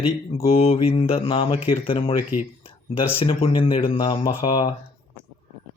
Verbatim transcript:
ഹരി ഗോവിന്ദ നാമകീർത്തനം മുഴക്കി ദർശനപുണ്യം നേടുന്ന മഹാ